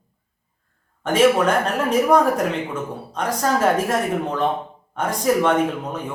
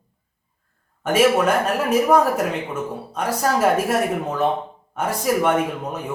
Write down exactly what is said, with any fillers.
அதே போல நல்ல நிர்வாக திறமை கொடுக்கும். அரசாங்க அதிகாரிகள் மூலம், அரசியல்வாதிகள் மூலம்